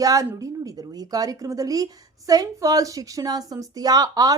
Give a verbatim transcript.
ನುಡಿ ನುಡಿದರು. ಈ ಕಾರ್ಯಕ್ರಮದಲ್ಲಿ ಸೈಂಟ್ ಪಾಲ್ ಶಿಕ್ಷಣ ಸಂಸ್ಥೆಯ